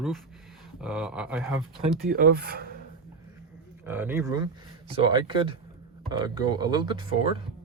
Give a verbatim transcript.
roof. Uh, I have plenty of uh, knee room, so I could uh, go a little bit forward